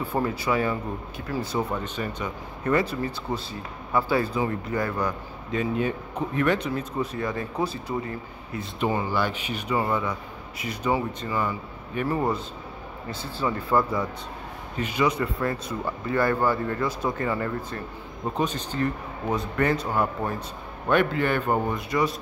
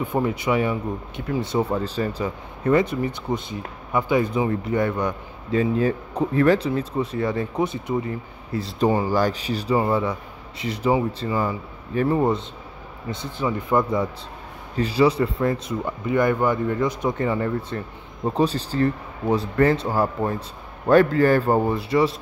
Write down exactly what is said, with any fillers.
to form a triangle, keeping himself at the center. He went to meet Kosi after he's done with Blue Aiva. Then he, he went to meet Kosi, and then Kosi told him he's done, like she's done rather, she's done with him. And Yemi was insisting on the fact that he's just a friend to Blue Aiva. They were just talking and everything, but Kosi still was bent on her point, while Blue Aiva was just